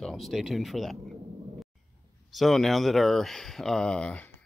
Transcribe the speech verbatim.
So stay tuned for that. So now that our uh,